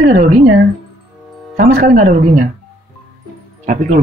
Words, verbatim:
nggak ada ruginya, sama sekali nggak ada ruginya. Tapi kalau